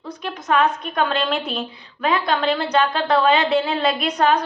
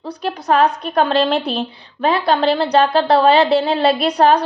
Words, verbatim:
उसके सास के कमरे में थी। वह कमरे में जाकर दवाइयाँ देने लगी। सास